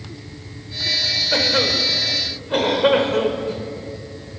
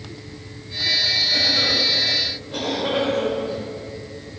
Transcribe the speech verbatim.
(no speech)